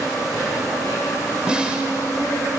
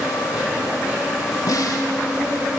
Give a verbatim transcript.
(no speech)